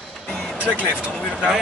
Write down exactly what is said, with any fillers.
Die trekliften, hoe je dat nou?